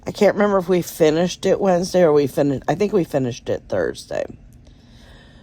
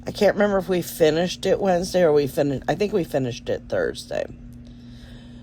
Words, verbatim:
I can't remember if we finished it Wednesday or we finished, I think we finished it Thursday.